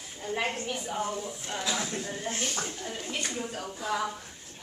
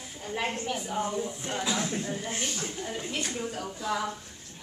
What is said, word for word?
like with our uh, uh, his nose of